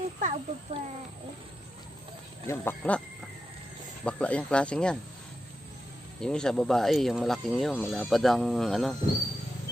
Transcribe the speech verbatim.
Pa, babae. Yan, bakla. Bakla yung klaseng yan. Yung isa babae, yung malaking yun. Malapad ang ano.